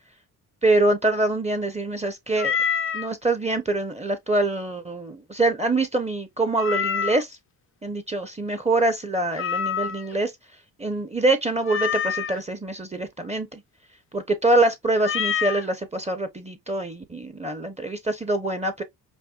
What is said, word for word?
pero han tardado un día en decirme, ¿sabes qué? No estás bien, pero en el actual, o sea, han visto mi cómo hablo el inglés, y han dicho, si mejoras la- el nivel de inglés, en- y de hecho, no volvete a presentar seis meses directamente, porque todas las pruebas iniciales las he pasado rapidito y, y la, la entrevista ha sido buena,